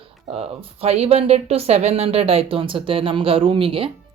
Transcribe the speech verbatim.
Five hundred to seven hundred ಆಯಿತು ಅನಿಸುತ್ತೆ ನಮ್ಗೆ ರೂಮಿಗೆ.